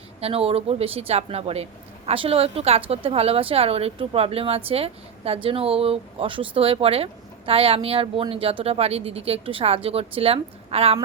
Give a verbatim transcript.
যেন ওর ওপর বেশি চাপ না পড়ে। আসলে ও একটু কাজ করতে ভালোবাসে আর ওর একটু প্রবলেম আছে, তার জন্য ও অসুস্থ হয়ে পড়ে। তাই আমি আর বোন যতটা পারি দিদিকে একটু সাহায্য করছিলাম। আর আমরা